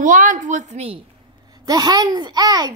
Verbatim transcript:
wand with me. The hen's egg